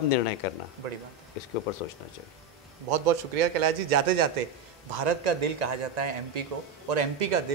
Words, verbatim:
निर्णय करना बड़ी बात है, इसके ऊपर सोचना चाहिए। बहुत बहुत शुक्रिया कैलाश जी। जाते जाते भारत का दिल कहा जाता है एमपी को, और एमपी का दिल